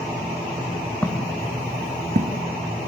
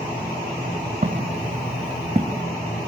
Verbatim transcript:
(no speech)